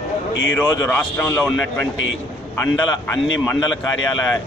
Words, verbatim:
ఈరోజు రాష్ట్రంలో ఉన్నటువంటి అండల అన్ని మండల కార్యాలయ